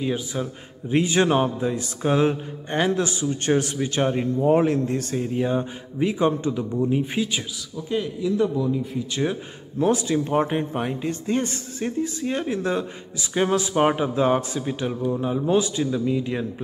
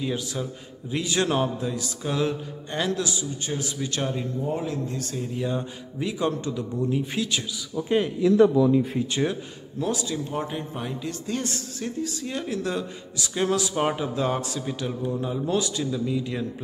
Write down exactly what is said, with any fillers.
here region of the skull and the sutures which are involved in this area, we come to the bony features. Okay, in the bony feature, most important point is this. See this here in the squamous part of the occipital bone, almost in the median plane.